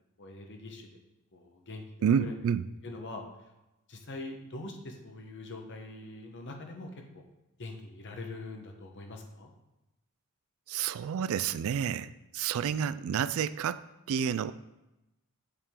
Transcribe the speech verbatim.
こうエネルギッシュで、こう元気がう作れてるってんうん。いうのは、実際どうしてそういう状態の中でも結構元気にいられるんだと思いますか？そうですね。それがなぜかっていうの